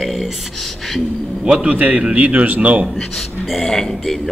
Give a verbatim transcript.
What do their leaders know?